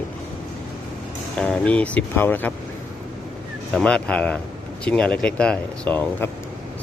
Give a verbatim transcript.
มีสิบเพลานะครับสามารถผ่าชิ้นงานเล็กๆได้สองครับ